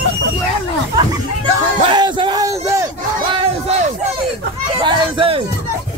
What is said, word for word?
¡Váyanse, váyanse! ¡Váyanse! ¡Váyanse!